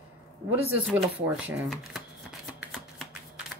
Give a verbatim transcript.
What is this Wheel of Fortune?